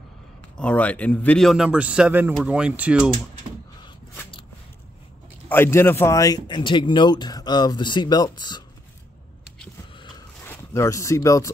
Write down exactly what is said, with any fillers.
All right, in video number seven, we're going to identify and take note of the seat belts. There are seat belts